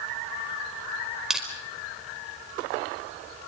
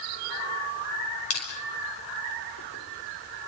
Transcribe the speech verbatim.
(no speech)